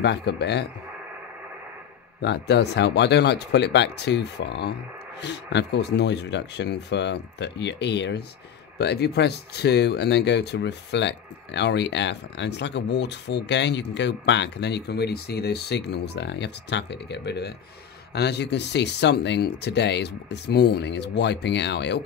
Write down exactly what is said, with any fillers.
back a bit. That does help. I don't like to pull it back too far. And of course noise reduction for the, your ears. But if you press two and then go to reflect, R E F, and it's like a waterfall gain, you can go back and then you can really see those signals there. You have to tap it to get rid of it. And as you can see, something today, is this morning, is wiping it out. It'll